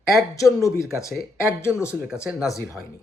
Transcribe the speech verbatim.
একজন নবীর কাছে, একজন রসুলের কাছে নাজিল হয়নি।